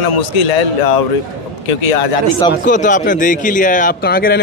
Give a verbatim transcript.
मुश्किल है, और क्योंकि आज़ादी सबको तो आपने देख ही लिया है। आप कहाँ के रहने